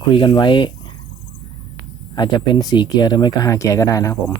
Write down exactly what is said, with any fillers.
คุยกันไว้อาจจะเป็นสี่เกียร์หรือไม่ก็ห้าเกียร์ก็ได้นะครับผม